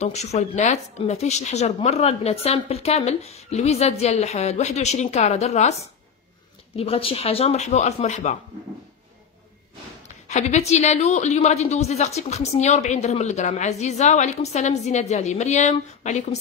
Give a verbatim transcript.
دونك شوفوا البنات ما فيش الحجر بمره البنات، سامبل كامل الويزات ديال واحد وعشرين كاره دراس. اللي بغات شي حاجه مرحبا والف مرحبا. حبيبتي لالو اليوم غادي ندوز لي زارتيكل ب خمسمية وأربعين درهم للغرام. عزيزه وعليكم السلام الزينات ديالي. مريم وعليكم